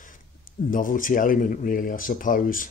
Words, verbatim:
novelty element, really, I suppose.